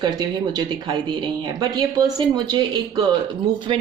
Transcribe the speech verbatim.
करते हुए मुझे दिखाई दे रही हैं। बट ये पर्सन मुझे एक मूवमेंट